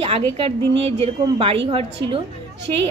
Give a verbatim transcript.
আগেকার দিনে যেরকম বাড়িঘর ছিল সেই